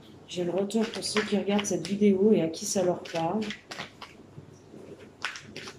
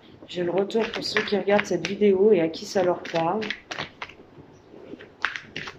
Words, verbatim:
J'ai le retour pour ceux qui regardent cette vidéo et à qui ça leur parle.